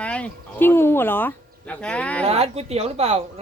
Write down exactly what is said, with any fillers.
ที่งูเหรอร้านก๋วยเตี๋ยวหรือเปล่า